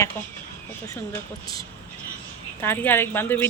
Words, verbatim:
দেখো কত সুন্দর করছে। তারই আরেক বান্ধবী